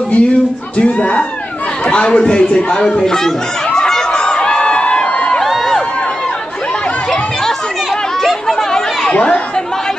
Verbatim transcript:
If you do that, I would pay to I would pay to see that. What?